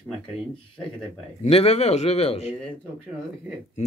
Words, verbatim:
Μα κρίνεις, έχετε πάει. Ναι, βεβαίως, βεβαίως. Ε, δεν το ξενοδοχείο.